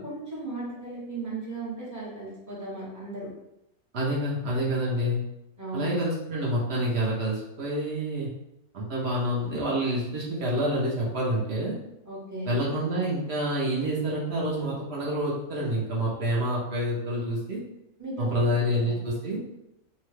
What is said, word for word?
కొంచెం మాట కలిపి మంచిగా ఉంటే చాలు కలిసిపోతాం అ అందరూ. అదేగా అదే గదండీ! అలాగే అవును. కలిసిపోయారండి మొత్తానికి. అలా కలిసిపోయి అంతా బానే ఉంది. వాళ్ళు హిల్ స్టేషన్‌కెళ్ళాలండి చెప్పాలంటే. ఓకే. వెళ్ళకుండా ఇంకా ఏం చేశారంటే, ఆ రోజు మాతో పండుగ రోజు వచ్చేసారండి. ఇంకా మా ప్రేమ ఆప్యాయతలు చూసి, మీతో సంప్రదాయాలు ఇయన్నీ చూసి